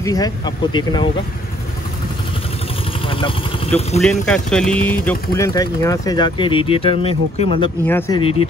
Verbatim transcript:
भी है, आपको देखना होगा। मतलब जो कूलेंट का एक्चुअली जो कूलेंट है यहाँ से जाके रेडिएटर में होके, मतलब यहाँ से रेडिएटर